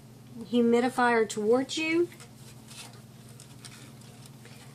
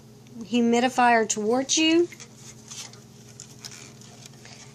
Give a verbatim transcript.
humidifier towards you.